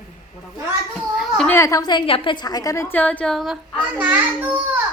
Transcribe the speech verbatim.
나도. 지민아 동생 옆에 잘 가르쳐줘. 아 나도.